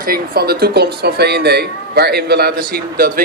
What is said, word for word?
van de toekomst van V en D, waarin we laten zien dat